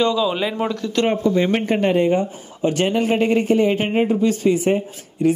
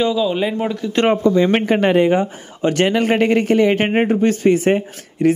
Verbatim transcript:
होगा online mode के through आपको पेमेंट करना रहेगा और जनरल कैटेगरी के लिए एट हंड्रेड रुपीज़ फीस है।